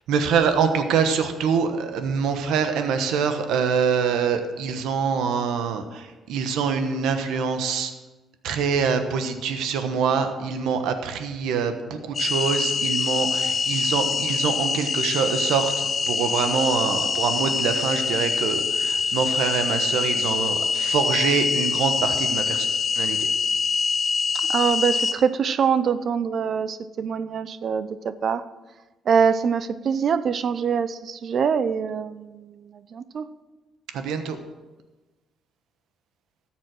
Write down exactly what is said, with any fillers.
Mes frères, en tout cas, surtout, euh, mon frère et ma sœur, euh, ils ont, un- ils ont une influence très euh, positive sur moi. Ils m'ont appris euh, beaucoup de choses. Ils m'ont, ils ont, ils ont en quelque cho- sorte, pour vraiment, euh, pour un mot de la fin, je dirais que mon frère et ma sœur, ils ont forgé une grande partie de ma personnalité. Ah bah, c'est très touchant d'entendre euh, ce témoignage euh, de ta part. Euh, ça m'a fait plaisir d'échanger à ce sujet et euh, à bientôt. À bientôt.